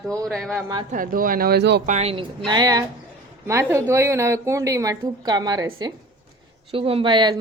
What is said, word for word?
ધોરાવ્યા માથા ધોવાના. હવે જો પાણી નાયા, માથું ધોયું ને હવે કુંડીમાં ઠૂપકા મારે છે શુભમભાઈ. આજ